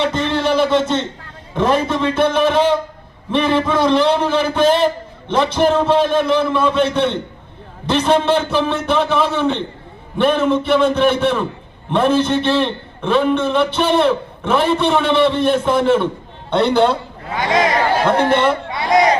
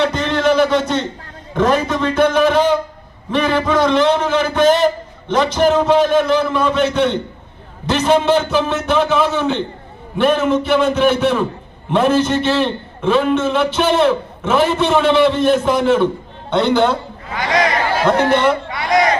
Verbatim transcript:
టీవీలకు వచ్చి రైతు బిడ్డలారా మీరు ఇప్పుడు లోన్ కడితే లక్ష రూపాయల లోన్ మాఫ్ అవుతుంది. డిసెంబర్ తొమ్మిది దాకా ఆగుంది. నేను ముఖ్యమంత్రి అయితాను, మనిషికి రెండు లక్షలు రైతు రుణమాఫీ చేస్తా అన్నాడు. అయిందా? అయిందా?